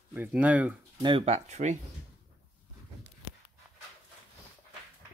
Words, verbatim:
with no no battery.